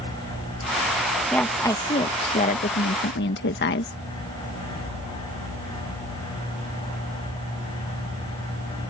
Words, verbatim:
Yes, I see it, she added, looking intently into his eyes.